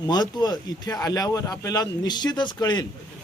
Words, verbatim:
महत्त्व इथे आल्यावर आपल्याला निश्चितच कळेल